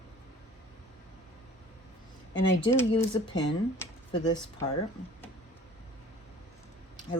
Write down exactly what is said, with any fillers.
And I do use a pin for this part. I